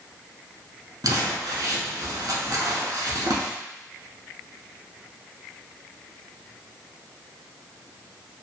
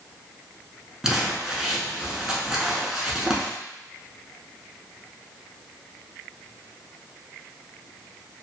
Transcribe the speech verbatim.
(no speech)